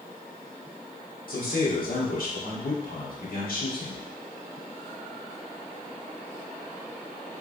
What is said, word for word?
Some sailors ambushed behind woodpile began shooting.